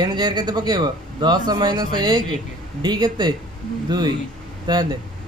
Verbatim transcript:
N जेर केते पकेबो दस माइनस एक डी केते दुई ताले